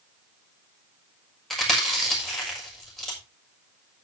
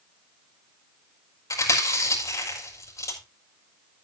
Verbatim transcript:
(no speech)